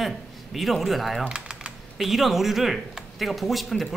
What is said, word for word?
이런 오류가 나요. 이런 오류를 내가 보고 싶은데 볼